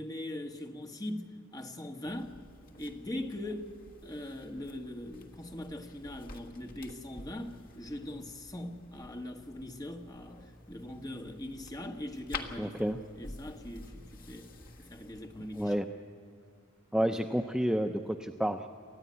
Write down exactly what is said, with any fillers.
Je mets sur mon site à cent vingt et dès que euh, le, le consommateur final donc, me paye cent vingt, je donne cent à la fournisseur, à le vendeur initial et je garde la okay. Et ça, tu, tu, tu, fais, tu peux faire des économies. Ouais, ouais j'ai compris de quoi tu parles.